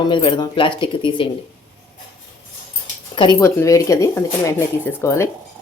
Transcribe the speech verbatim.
మీద పెడదాం. ప్లాస్టిక్ తీసేయండి, కరిగిపోతుంది వేడికి అది, అందుకని వెంటనే తీసేసుకోవాలి.